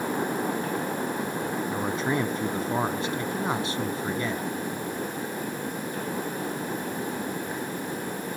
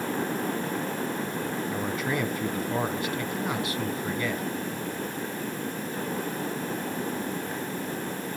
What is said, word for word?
Our tramp through the forest I cannot soon forget.